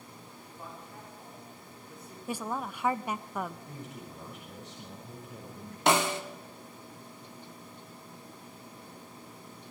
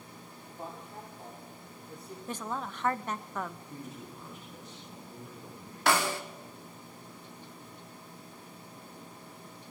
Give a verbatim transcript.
There's a lot of hardback bug.